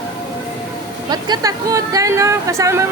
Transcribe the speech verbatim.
Ba't ka takot? Dahil no, kasama